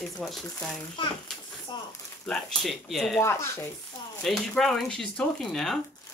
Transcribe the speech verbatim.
is what she's saying. Black sheep. Black sheep, yeah. It's a white sheep. See, she's growing. She's talking now.